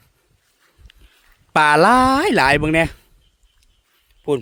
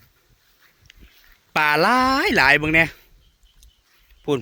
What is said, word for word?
ป่าหลายหลายเบิ่งแน่พุ่น